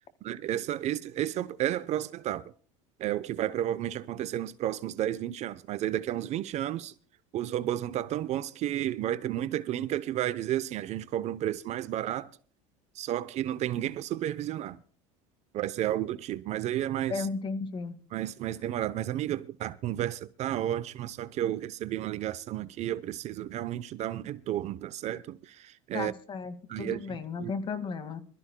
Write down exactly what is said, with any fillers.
Né? Essa, esse, esse é, o, é a próxima etapa. É o que vai provavelmente acontecer nos próximos dez, vinte anos. Mas aí daqui a uns vinte anos, os robôs vão estar tão bons que vai ter muita clínica que vai dizer assim, a gente cobra um preço mais barato, só que não tem ninguém para supervisionar. Vai ser algo do tipo. Mas aí é Eu mais, entendi. mais, mais demorado. Mas, amiga, a conversa tá ótima, só que eu recebi uma ligação aqui, eu preciso realmente dar um retorno, tá certo? Tá É, certo, aí a tudo bem, não gente tem problema.